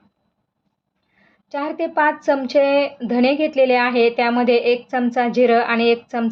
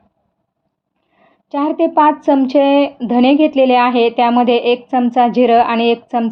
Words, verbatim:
चार ते पाच चमचे धणे घेतलेले आहे, त्यामध्ये एक चमचा जिरं आणि एक चमचा